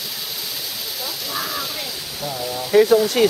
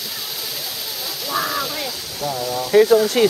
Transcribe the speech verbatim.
哇，黑松气。